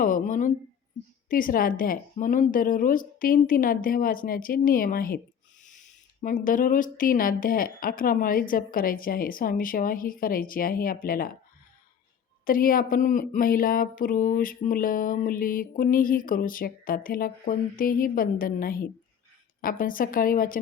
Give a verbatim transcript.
म्हणून तिसरा अध्याय. म्हणून दररोज तीन तीन अध्याय वाचण्याचे नियम आहेत. मग दररोज तीन अध्याय अकरा माळी जप करायची आहे. स्वामी सेवा ही करायची आहे आपल्याला. तर ही आपण महिला, पुरुष, मुलं, मुली कुणीही करू शकतात. ह्याला कोणतेही बंधन नाही. आपण सकाळी वाचन